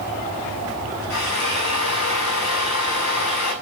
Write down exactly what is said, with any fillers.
(no speech)